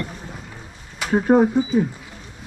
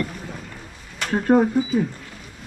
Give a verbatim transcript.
Ciao, ciao, it's okay.